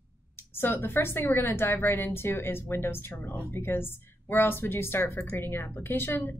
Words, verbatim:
So the first thing we're going to dive right into is Windows Terminal, because where else would you start for creating an application?